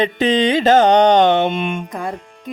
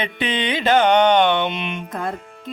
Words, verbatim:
കെട്ടിടാം.